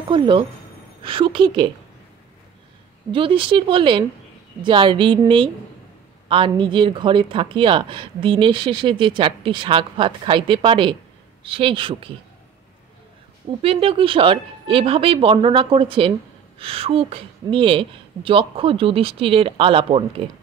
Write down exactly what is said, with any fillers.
করল সুখীকে। যুধিষ্ঠির বললেন, যার ঋণ নেই আর নিজের ঘরে থাকিয়া দিনের শেষে যে চারটি শাক ভাত খাইতে পারে সেই সুখী। উপেন্দ্র কিশোর এভাবেই বর্ণনা করেছেন সুখ নিয়ে যক্ষ যুধিষ্ঠিরের আলাপনকে।